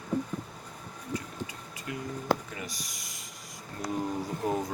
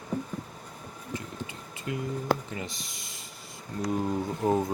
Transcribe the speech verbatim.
Gonna move over